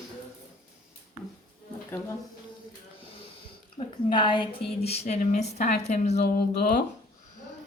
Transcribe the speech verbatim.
Bakalım. Bakın gayet iyi, dişlerimiz tertemiz oldu.